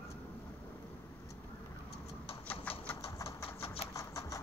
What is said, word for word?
(no speech)